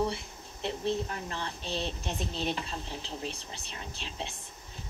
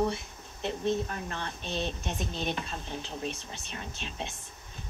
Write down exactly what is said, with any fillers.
that we are not a designated confidential resource here on campus.